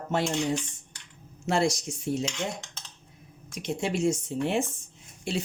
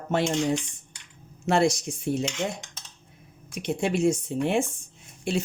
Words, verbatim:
mayonez, nar eşkisiyle de tüketebilirsiniz.